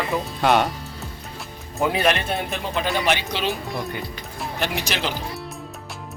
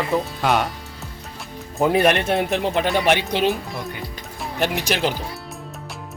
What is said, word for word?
करतो. हां, फोडणी झाल्याच्या नंतर मग बटाटा बारीक करून ओके त्यात मिक्सर करतो.